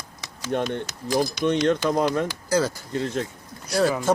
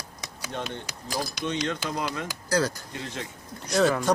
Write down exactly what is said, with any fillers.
Yani yonttuğun yer tamamen evet. girecek. Evet.